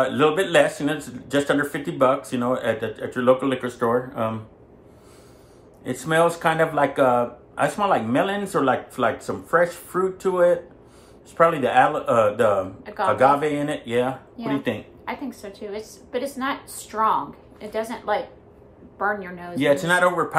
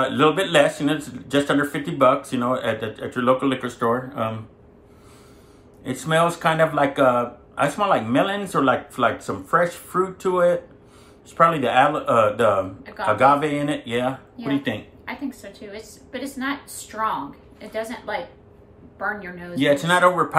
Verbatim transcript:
A little bit less, you know, it's just under fifty bucks, you know, at, at, at your local liquor store. Um, it smells kind of like, uh, I smell like melons or like like some fresh fruit to it. It's probably the uh, the agave. agave in it. Yeah. yeah. What do you think? I think so too. It's but it's not strong. It doesn't like burn your nose. Yeah, it's not overpowering.